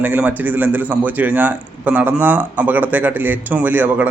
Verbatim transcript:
അല്ലെങ്കിൽ മറ്റു രീതിയിൽ എന്തെങ്കിലും സംഭവിച്ചു കഴിഞ്ഞാൽ ഇപ്പോൾ നടന്ന അപകടത്തെക്കാട്ടിൽ ഏറ്റവും വലിയ അപകടം